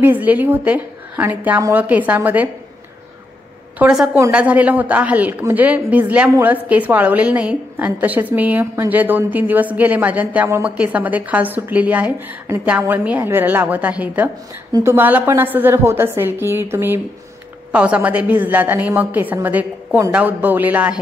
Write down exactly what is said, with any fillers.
भिजलेली होते आणि त्यामुळं केसांमध्ये थोडासा कोंडा झालेला होता, हलक म्हणजे भिजल्यामुळंच केस वाळवलेले नाही. आणि तसेच मी म्हणजे दोन तीन दिवस गेले माझ्या, त्यामुळे मग केसामध्ये खाज सुटलेली आहे आणि त्यामुळे मी ॲलोवेरा लावत आहे इथं. तुम्हाला पण असं जर होत असेल की तुम्ही पावसामध्ये भिजलात आणि मग केसांमध्ये कोंडा उद्भवलेला आहे